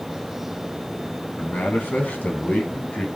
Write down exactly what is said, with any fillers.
A manifest of latent